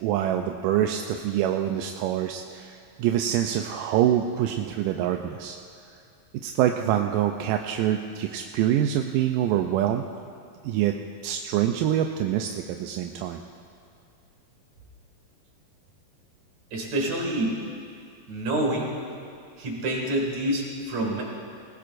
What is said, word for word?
while the burst of yellow in the stars give a sense of hope pushing through the darkness. It's like Van Gogh captured the experience of being overwhelmed, yet strangely optimistic at the same time. Especially knowing he painted this from